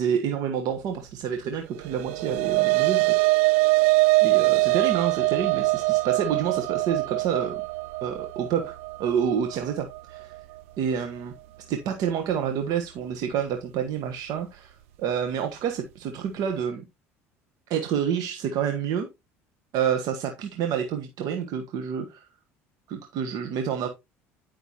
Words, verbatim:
énormément d'enfants parce qu'ils savaient très bien que plus de la moitié allait, allait mourir. En fait. Et euh, c'est terrible, hein, c'est terrible, mais c'est ce qui se passait. Bon, du moins, ça se passait comme ça euh, euh, au peuple, euh, au, au tiers état. Et euh, c'était pas tellement le cas dans la noblesse où on essayait quand même d'accompagner, machin. Euh, mais en tout cas, cette, ce truc-là de être riche, c'est quand même mieux. Euh, ça s'applique même à l'époque victorienne que, que je que, que je, je mettais en